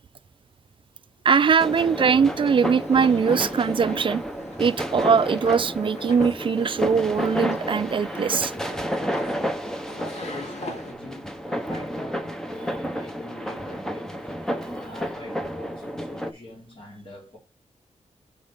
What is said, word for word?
I have been trying to limit my news consumption. It uh, it was making me feel so overwhelmed and helpless. Like uh, explosions and uh,